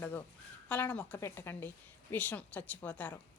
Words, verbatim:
ఉండదు. ఫలానా మొక్క పెట్టకండి, విషం చచ్చిపోతారు